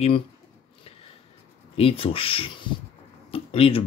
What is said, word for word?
I cóż, liczby